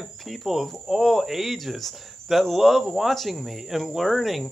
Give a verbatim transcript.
People of all ages that love watching me and learning